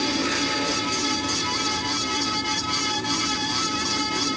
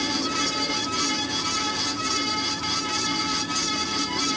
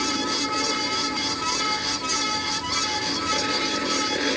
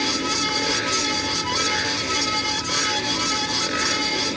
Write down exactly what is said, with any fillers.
(no speech)